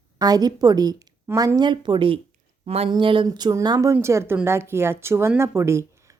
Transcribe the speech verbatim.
അരിപ്പൊടി, മഞ്ഞൾപ്പൊടി, മഞ്ഞളും ചുണ്ണാമ്പും ചേർത്തുണ്ടാക്കിയ ചുവന്ന പൊടി,